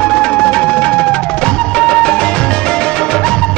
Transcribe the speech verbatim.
(no speech)